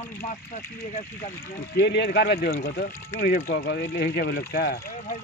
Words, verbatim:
মাছটা কি লিয়ে গেছি জানিস না কে লিয়ে কারবার দেবেন কত তুমি হিসেব কর এলে হিসেবে লোকটা